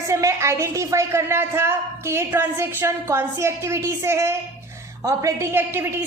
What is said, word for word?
से मैं आइडेंटिफाई करना था कि ये ट्रांजैक्शन कौन सी एक्टिविटी से है, ऑपरेटिंग एक्टिविटी